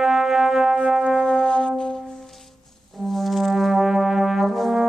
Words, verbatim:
(no speech)